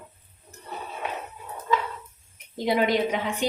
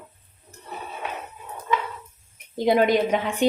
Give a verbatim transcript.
ಈಗ ನೋಡಿ ಅದರ ಹಸಿ